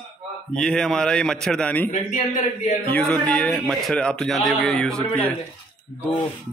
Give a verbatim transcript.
ये है हमारा ये मच्छरदानी, यूज होती है मच्छर, आप तो जानते हो यूज होती है। दो